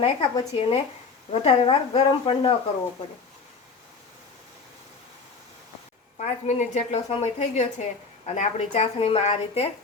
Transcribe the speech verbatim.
નાખ્યા પછી એને વધારે વાર ગરમ પણ ન કરવો પડે. પાંચ મિનિટ જેટલો સમય થઈ ગયો છે અને આપણી ચાસણીમાં આ રીતે